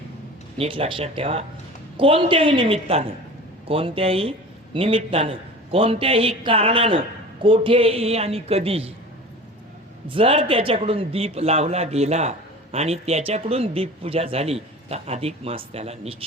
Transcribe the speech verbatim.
NEET लक्षात ठेवा, कोणत्याही निमित्तानं कोणत्याही निमित्तानं कोणत्याही कारणानं कोठेही आणि कधीही जर त्याच्याकडून दीप लावला गेला आणि त्याच्याकडून दीप पूजा झाली तर अधिक मास त्याला निश्चित